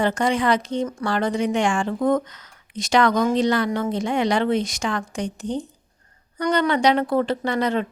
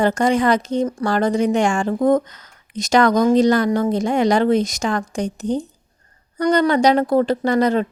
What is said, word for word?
ತರಕಾರಿ ಹಾಕಿ ಮಾಡೋದ್ರಿಂದ ಯಾರಿಗೂ ಇಷ್ಟ ಆಗೋಂಗಿಲ್ಲ ಅನ್ನೋಂಗಿಲ್ಲ ಎಲ್ಲರಿಗೂ ಇಷ್ಟ ಆಗ್ತೈತಿ ಹಂಗೆ ಮಧ್ಯಾಹ್ನಕ್ಕೆ ಊಟಕ್ಕೆ ನಾನು ರೊಟ್ಟಿ